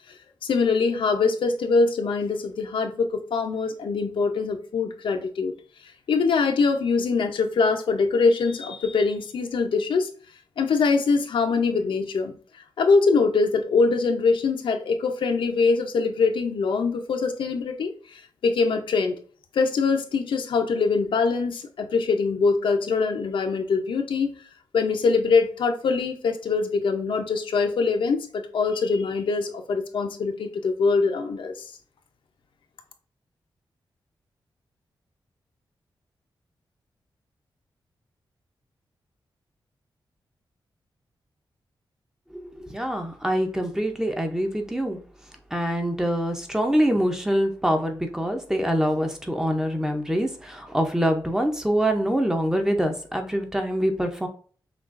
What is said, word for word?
Similarly, harvest festivals remind us of the hard work of farmers and the importance of food gratitude. Even the idea of using natural flowers for decorations or preparing seasonal dishes emphasizes harmony with nature. I've also noticed that older generations had eco friendly ways of celebrating long before sustainability became a trend. Festivals teach us how to live in balance, appreciating both cultural and environmental beauty. When we celebrate thoughtfully, festivals become not just joyful events but also reminders of our responsibility to the world around us. Yeah, I completely agree with you. And uh, strongly emotional power because they allow us to honor memories of loved ones who are no longer with us every time we perform.